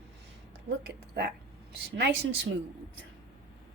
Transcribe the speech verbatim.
Look at that. It's nice and smooth.